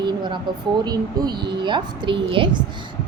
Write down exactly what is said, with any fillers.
ன்னு வரும். அப்போ four into e of three X